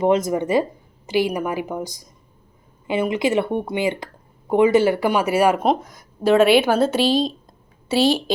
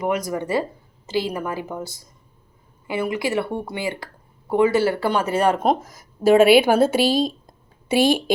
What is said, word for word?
Balls வருது, three இந்த மாதிரி பால்ஸ். அண்ட் உங்களுக்கு இதில் ஹூக்குமே இருக்குது, கோல்டில் இருக்க மாதிரி தான் இருக்கும். இதோட ரேட் வந்து த்ரீ த்ரீ